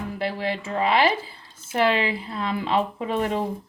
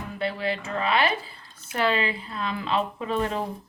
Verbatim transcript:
Um, they were dried, so um, I'll put a little